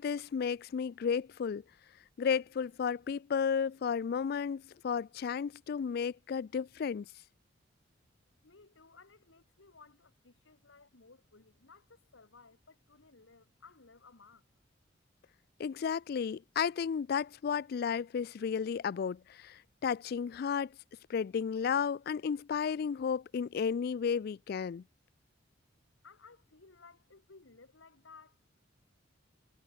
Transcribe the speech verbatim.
this makes me grateful. Grateful for people, for moments, for chance to make a difference. Me too, and it makes me want to appreciate life more fully, not just survive, but truly live and live a mark. Exactly. I think that's what life is really about. Touching hearts, spreading love, and inspiring hope in any way we can. And I feel like if we live like that,